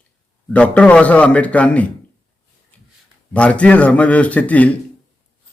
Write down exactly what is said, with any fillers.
doctor Babasaheb आंबेडकरांनी भारतीय धर्मव्यवस्थेतील